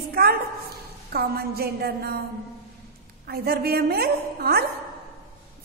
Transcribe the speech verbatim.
is called common gender noun. Either be a male or